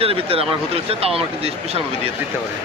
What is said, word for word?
ভিতরে আমার হতে হচ্ছে, তাও আমরা কিন্তু স্পেশালভাবে দিয়ে দিতে পারি।